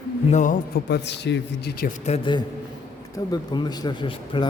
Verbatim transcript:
No, popatrzcie, widzicie wtedy, kto by pomyślał, że plac